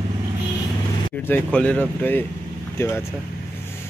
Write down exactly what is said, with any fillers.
Seat चाहिँ खोलेर पुरै त्यो भएको छ।